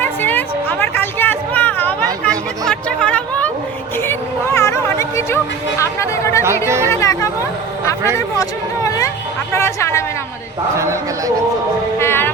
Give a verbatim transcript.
শেষ, আবার কালকে আসবো, আবার কালকে খরচা করাবো, কিন্তু আরো অনেক কিছু আপনাদের একটা ভিডিও করে দেখাবো। আপনাদের পছন্দ হলে আপনারা জানাবেন আমাদের।